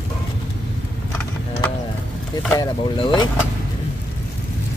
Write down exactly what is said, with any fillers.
À, tiếp theo là bộ lưỡi.